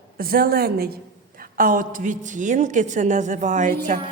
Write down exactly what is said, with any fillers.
зелений. А от відтінки це називається